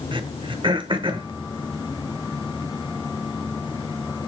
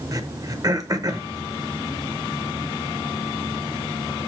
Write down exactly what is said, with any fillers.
(no speech)